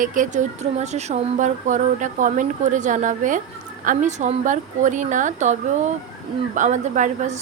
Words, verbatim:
কে চৈত্র মাসে সোমবার করো ওটা কমেন্ট করে জানাবে। আমি সোমবার করি না, তবেও আমাদের বাড়ির পাশে